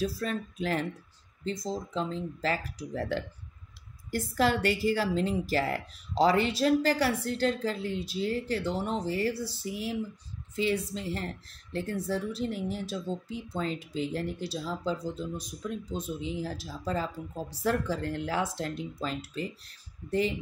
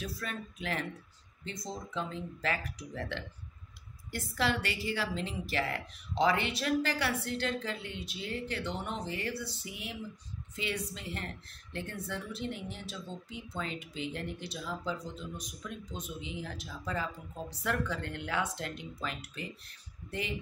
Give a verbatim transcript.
different length before coming back together. इसका देखिएगा meaning क्या है. ओरिजिन पे कंसीडर कर लीजिए कि दोनों वेव्स सेम फेज़ में हैं, लेकिन ज़रूरी नहीं है जब वो पी पॉइंट पे यानी कि जहाँ पर वो दोनों सुपर इम्पोज हो रही हैं या जहाँ पर आप उनको ऑब्ज़र्व कर रहे हैं लास्ट एंडिंग पॉइंट पे, दे